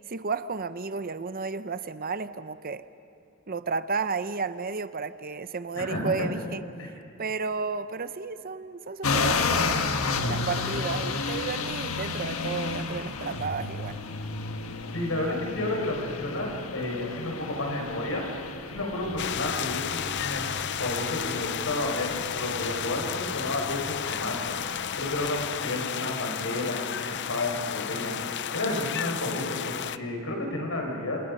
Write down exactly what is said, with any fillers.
Si juegas con amigos y alguno de ellos lo hace mal, es como que lo tratas ahí al medio para que se modere y juegue bien. Pero, pero sí, son, son súper divertidas las partidas y te divertís dentro de todo, dentro de las tratadas igual. Sí, la verdad es que sí, ahora que lo mencionas, eh, haciendo un poco más de memoria, sí me acuerdo un personaje que favorito que me gustaba ver, pero por lo que bueno, se llamaba Dulce Semana. Yo creo que era una pantera, una espada, era de mis personajes favoritos, porque creo que tiene una habilidad